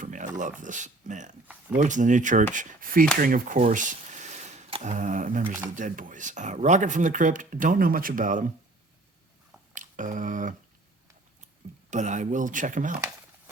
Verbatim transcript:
for me. I love this man. Lords of the New Church, featuring, of course, uh, members of the Dead Boys. Uh, Rocket from the Crypt, don't know much about him, uh, but I will check him out.